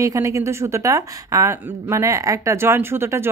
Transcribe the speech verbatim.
এখানে কিন্তু সুতোটা মানে একটা জয়েন্ট সুতোটা